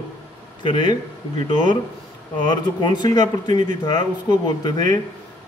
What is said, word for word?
करेगिडोर, और जो काउंसिल का प्रतिनिधि था उसको बोलते थे